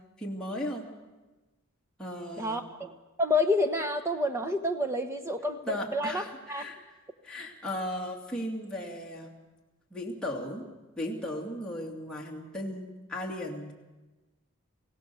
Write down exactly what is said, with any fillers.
phim mới không? Ờ, Đó, nó mới như thế nào? Tôi vừa nói thì tôi vừa lấy ví dụ con live tờ- action. ờ, phim về viễn tưởng, viễn tưởng người ngoài hành tinh, Alien.